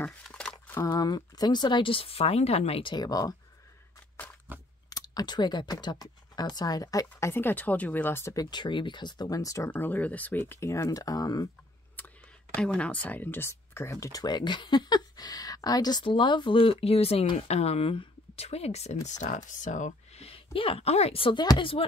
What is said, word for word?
Um, things that I just find on my table. A twig I picked up outside. I, I think I told you we lost a big tree because of the windstorm earlier this week. And um, I went outside and just grabbed a twig. I just love lo using um, twigs and stuff. So, yeah. All right. So that is what